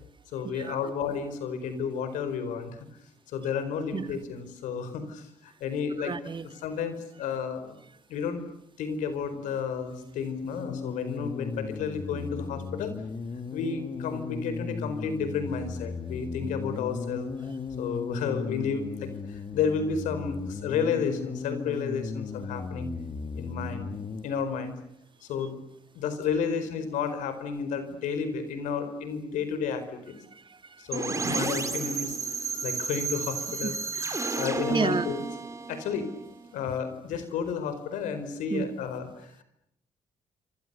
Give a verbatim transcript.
So we Yeah. our body, so we can do whatever we want. So there are no limitations. So any like Right. sometimes uh, we don't think about the things, no? So when when particularly going to the hospital, we come we get into a complete different mindset. We think about ourselves. So we live like there will be some realization, self realizations are happening in mind, in our minds. So thus realization is not happening in the daily ba- in our in day to day activities. So in my opinion is like going to hospital uh, in one Yeah. day. Actually, uh, just go to the hospital and see uh,